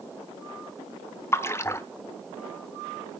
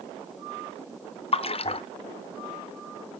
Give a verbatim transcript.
(no speech)